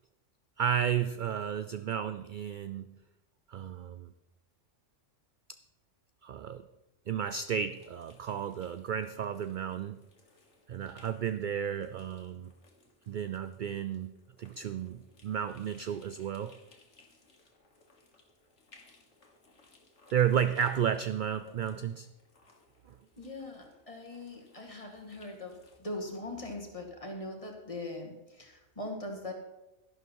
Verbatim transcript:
I've uh, there's a mountain in um, uh, in my state uh, called uh, Grandfather Mountain, and I, I've been there. Um, then I've been, I think, to Mount Mitchell as well. They're like Appalachian mount- mountains. Yeah, I I haven't heard of those mountains, but I know that the mountains that